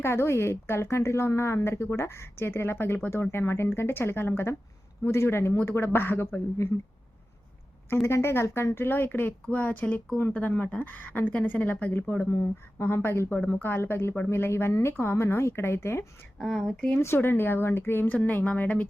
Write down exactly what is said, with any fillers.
కాదు, ఏ గల్ఫ్ కంట్రీలో ఉన్న అందరికీ కూడా చేతులు ఇలా పగిలిపోతూ ఉంటాయి అనమాట. ఎందుకంటే చలికాలం కదా. మూతి చూడండి, మూతి కూడా బాగా పగిలింది. ఎందుకంటే గల్ఫ్ కంట్రీలో ఇక్కడ ఎక్కువ చలి ఎక్కువ ఉంటుంది అనమాట. అందుకనేసి ఇలా పగిలిపోవడము, మొహం పగిలిపోవడము, కాళ్ళు పగిలిపోవడం ఇలా ఇవన్నీ కామన్. ఇక్కడైతే క్రీమ్స్ చూడండి, అవ్వండి క్రీమ్స్ ఉన్నాయి. మా మేడం